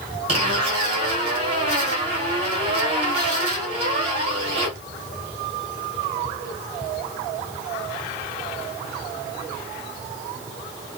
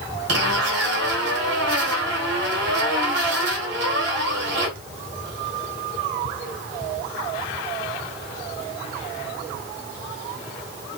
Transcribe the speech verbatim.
(no speech)